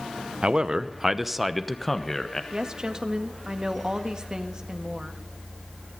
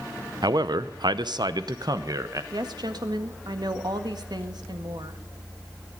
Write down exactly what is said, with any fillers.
However, I decided to come here. Yes, gentlemen, I know all these things and more.